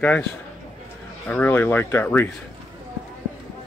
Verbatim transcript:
Guys, I really like that wreath.